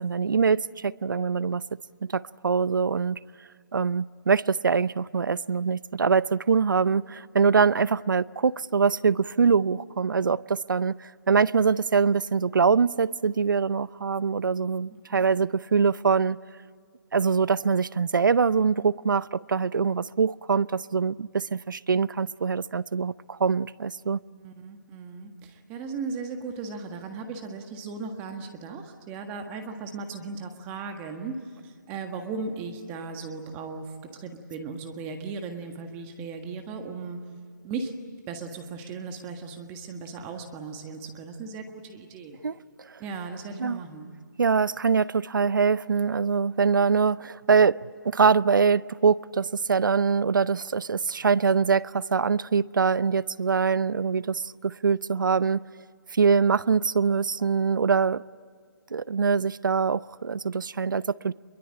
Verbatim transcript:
dann deine E-Mails checkt und sagen wir mal, du machst jetzt Mittagspause und ähm, möchtest ja eigentlich auch nur essen und nichts mit Arbeit zu tun haben. Wenn du dann einfach mal guckst, so was für Gefühle hochkommen, also ob das dann, weil manchmal sind das ja so ein bisschen so Glaubenssätze, die wir dann auch haben oder so teilweise Gefühle von, also so, dass man sich dann selber so einen Druck macht, ob da halt irgendwas hochkommt, dass du so ein bisschen verstehen kannst, woher das Ganze überhaupt kommt, weißt du? Ja, das ist eine sehr, sehr gute Sache. Daran habe ich tatsächlich so noch gar nicht gedacht. Ja, da einfach das mal zu hinterfragen, äh, warum ich da so drauf getrimmt bin und so reagiere, in dem Fall, wie ich reagiere, um mich besser zu verstehen und das vielleicht auch so ein bisschen besser ausbalancieren zu können. Das ist eine sehr gute Idee. Ja, das werde ich mal Ja. machen. Ja, es kann ja total helfen. Also wenn da eine, weil gerade bei Druck, das ist ja dann, oder das, das es scheint ja ein sehr krasser Antrieb da in dir zu sein, irgendwie das Gefühl zu haben, viel machen zu müssen oder äh, ne, sich da auch, also das scheint, als ob du